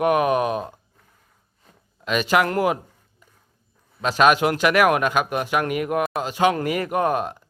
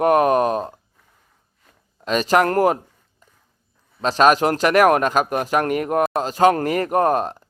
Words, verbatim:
ก็ช่างมวดประชาชนชาแนลนะครับตัวช่างนี้ก็ช่องนี้ก็